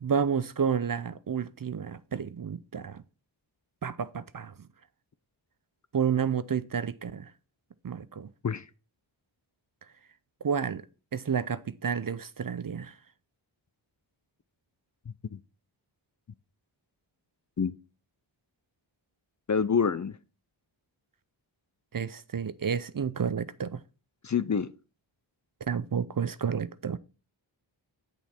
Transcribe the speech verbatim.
Vamos con la última pregunta. Pa, pa, pa, pam. Por una moto itálica, Marco. Uy, ¿Cuál es la capital de Australia? mm, Melbourne, Este es incorrecto. Sydney, Tampoco es correcto.